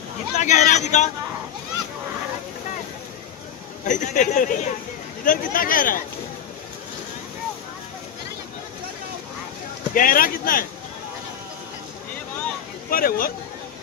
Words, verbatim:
कितना गहरा है दिखा, इधर कितना गहरा है, गहरा कितना है, ऊपर है वो।